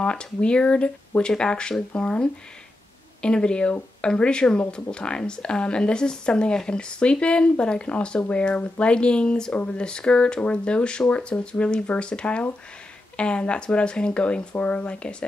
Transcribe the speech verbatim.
Not Weird, which I've actually worn in a video, I'm pretty sure multiple times. Um, and this is something I can sleep in, but I can also wear with leggings or with a skirt or those shorts, so it's really versatile. And that's what I was kind of going for, like I said.